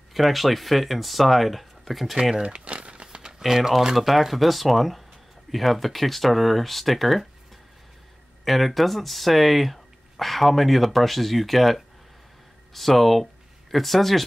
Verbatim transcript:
you can actually fit inside the container. And on the back of this one, you have the Kickstarter sticker. And it doesn't say how many of the brushes you get. So it says you're